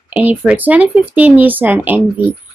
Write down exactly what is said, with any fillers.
And for twenty fifteen Nissan N V